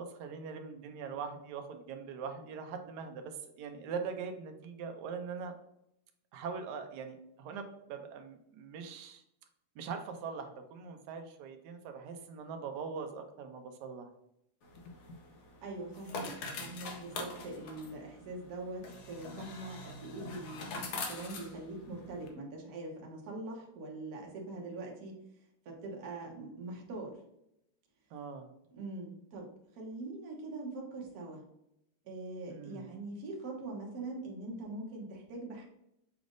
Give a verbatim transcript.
خلاص خلّيني ألِم الدنيا لوحدي وآخُد جنب لوحدي لحد ما أهدى، بس يعني لا ده جايب نتيجة ولا إن أنا أحاول أ يعني هو أنا بابقى م مش مش عارف أصلّح، باكون منفعل شويتين، فباحس إن أنا بابوّظ أكتر ما باصلّح. أيوه طبعًا، فاهماك بالضبط الإحساس دوّة، فاهمة قد إيه كمان بيخلّيك مُرتبك، ما أنتاش عارف أنا أصلّح والّا أسيبها دلوقتي، فبتبقى م محتار. آه. إمم، طب خلّينا كده نفكّر سوا، آآ إمم. يعني في خطوة مثلًا إن أنت ممكن تحتاج بح